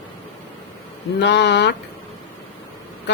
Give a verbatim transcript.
not